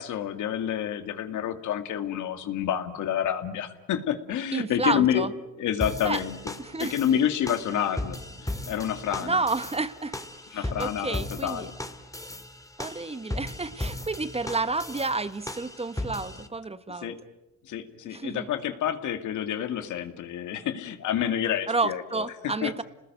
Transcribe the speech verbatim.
So di averle di averne rotto anche uno su un banco dalla rabbia, Il perché non mi ri flauto? esattamente, perché non mi Eh. riusciva a suonarlo. Era una frana. No! Una frana Okay, quindi totale. orribile. Quindi per la rabbia hai distrutto un flauto, povero Sì, flauto. sì, sì, e da qualche parte credo di averlo sempre, a meno i resti, ecco. Rotto a metà.